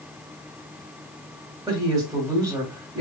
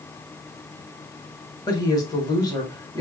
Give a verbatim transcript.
But he is the loser.